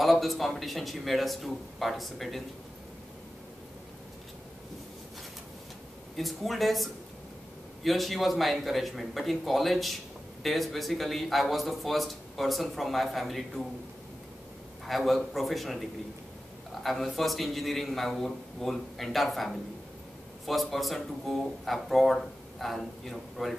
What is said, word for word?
all of those competitions she made us to participate in. In school days, you know, she was my encouragement, but in college days, basically, I was the first person from my family to have a professional degree. I'm the first engineering in my whole, whole entire family. First person to go abroad and, you know,